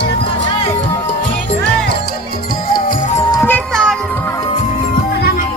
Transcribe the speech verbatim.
(no speech)